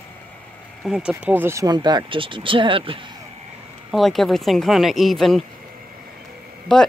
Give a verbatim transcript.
I have to pull this one back just a tad. I like everything kind of even. But